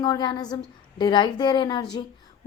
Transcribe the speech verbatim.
organisms derive their energy.